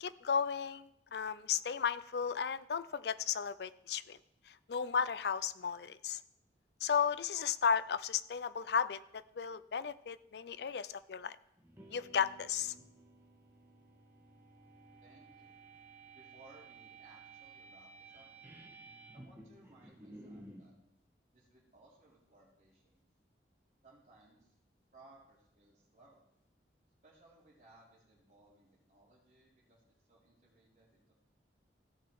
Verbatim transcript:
Keep going, um, stay mindful, and don't forget to celebrate each win, no matter how small it is. So, this is the start of sustainable habit that will benefit many areas of your life. You've got this.